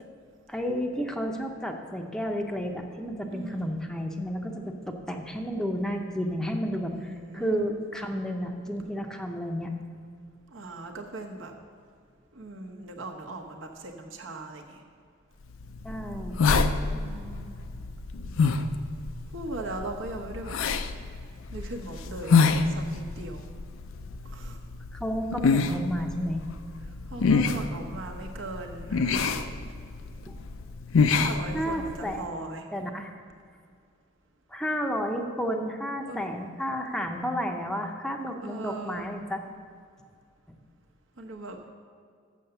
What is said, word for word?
ไอ้ที่เขาชอบจัดใส่แก้วเล็กๆอะที่มันจะเป็นขนมไทยใช่ไหมแล้วก็จะแบบตกแต่งให้มันดูน่ากินอย่างให้มันดูแบบคือคำหนึ่งอะกินทีละคำอะไรเงี้ยอ่าก็เป็นแบบอืมนึกออกนึกออกเหมือนแบบเซตน้ำชาอะไรอย่างงี้ใช่พูดมาแล้วเราก็ยังไม่ได้แบบนึกถึงงบเลยสักนิดเดียวเขาก็ไม่ได้งบมาใช่ไหมเขาก็กดงบมาไม่เกินห้าแสนแต่นะห้าร้อยคนห้าแสนค่าอาหารเท่าไหร่แล้วอะค่าดอกมงดอกไม้อะไรจ้ะมันดูแบบ